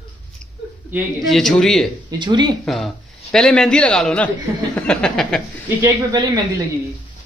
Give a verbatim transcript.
ये ये छुरी है, ये छुरी। हाँ, पहले मेहंदी लगा लो ना। ये केक पे पहले मेहंदी लगी हुई।